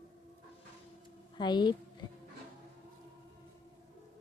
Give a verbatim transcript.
five